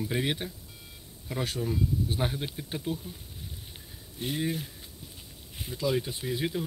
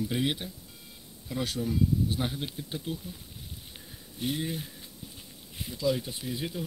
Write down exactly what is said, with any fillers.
Привіт, хорошого знахідок під татуху і відкладайте свої звіти.